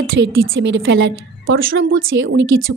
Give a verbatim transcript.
Threat দিচ্ছে মেরে ফেলার। পরশুরাম বলছে উনি কিছু